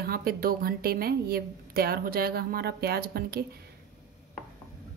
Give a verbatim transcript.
यहाँ पे दो घंटे में ये तैयार हो जाएगा हमारा प्याज बनके।